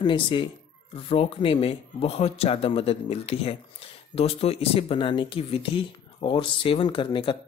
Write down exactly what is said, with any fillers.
फटने से रोकने में बहुत ज़्यादा मदद मिलती है। दोस्तों, इसे बनाने की विधि और सेवन करने का